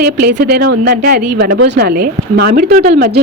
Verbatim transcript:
Place ఏదైనా ఉందంటే అది వనభోజనాలే. మామిడి తోటల మధ్య